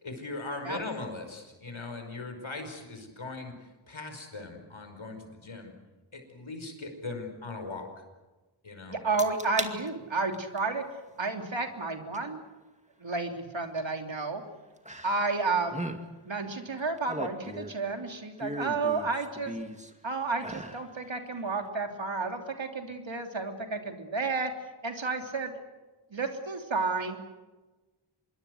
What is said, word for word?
If you are a Yeah. minimalist, you know, and your advice is going past them on going to the gym, at least get them on a walk, you know? Yeah, oh, I do. I try to I in fact, my one lady friend that I know, I, um, mentioned to her I about going like to the deer. gym, and she's like, Deer and "Oh, I bees. just Bees. oh, I just don't think I can walk that far. I don't think I can do this. I don't think I can do that." And so I said, "Let's design